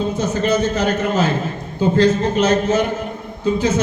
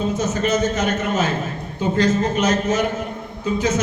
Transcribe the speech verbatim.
तुमचा सगळा जे कार्यक्रम आहे तो फेसबुक लाईव्ह वर तुमचे